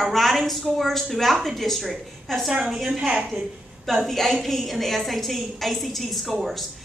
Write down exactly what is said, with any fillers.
Our writing scores throughout the district have certainly impacted both the A P and the S A T, A C T scores.